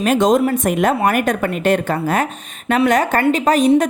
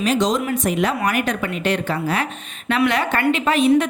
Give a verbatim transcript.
Government சைடில் monitor பண்ணிகிட்டே இருக்காங்க. நம்மளை கண்டிப்பாக இந்த